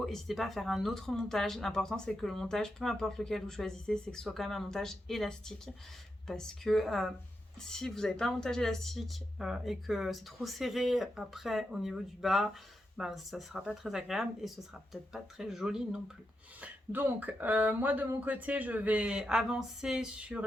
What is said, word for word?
N'hésitez pas à faire un autre montage. L'important c'est que le montage, peu importe lequel vous choisissez, c'est que ce soit quand même un montage élastique. Parce que euh, si vous n'avez pas un montage élastique euh, et que c'est trop serré après au niveau du bas, bah, ça ne sera pas très agréable et ce sera peut-être pas très joli non plus. Donc euh, moi de mon côté, je vais avancer sur